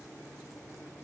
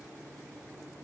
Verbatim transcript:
(no speech)